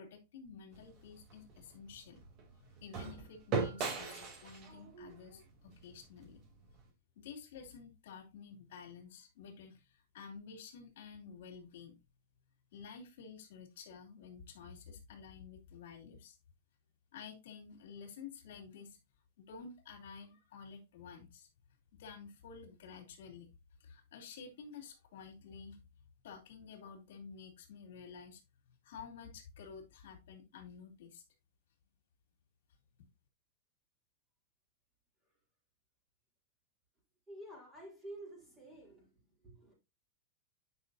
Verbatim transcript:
Protecting mental peace is essential, even if it means disappointing others occasionally. This lesson taught me balance between ambition and well being. Life feels richer when choices align with values. I think lessons like this don't arrive all at once, they unfold gradually, uh, shaping us quietly. Talking about them makes me realize how much growth happened unnoticed. Yeah, I feel the same.